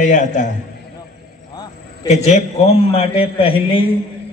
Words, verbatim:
હતા કે જે કોમ માટે પહેલી